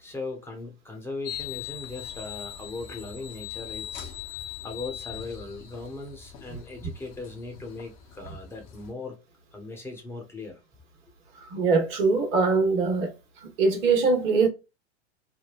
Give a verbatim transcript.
So, con- conservation isn't just uh, about loving nature, it's about survival. Governments and educators need to make uh, that more uh, message more clear. Yeah, true. And uh, education plays